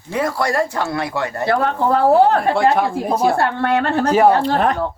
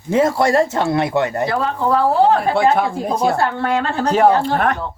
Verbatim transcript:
เนี่ยคอยได้ช่างให้คอยได้เจ้าว่าเขาว่าโอ้ยแจ๊กสิเขาบ่สั่งแม่มันให้มันเสียเงินหรอก